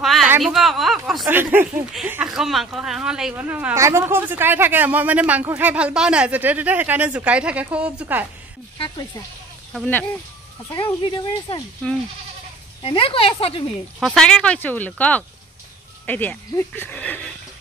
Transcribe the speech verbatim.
তাই মোক খুব জোকাই থাকে মই মানে মাংস খাই ভাল পাওঁ না যেতিয়া তেতিয়া সেইকাৰণে জোকাই থাকে খুব জোকাই কাক কৈছা আপোনাক সঁচাকে ভিডিঅ' কৰি আছা এনে কৈ আছা তুমি সঁচাকে কৈছো বোলো কওক এতিয়া